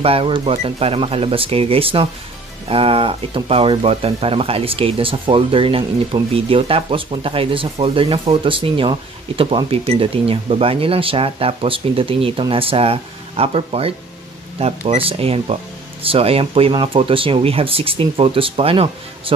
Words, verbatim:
power button para makalabas kayo guys, no? Uh, itong power button para makaalis kayo dun sa folder ng inyo pong video. Tapos punta kayo dun sa folder ng photos ninyo. Ito po ang pipindutin nyo. Babaan nyo lang siya. Tapos pindutin nyo itong nasa upper part. Tapos ayan po. So ayan po yung mga photos nyo. We have sixteen photos po ano. So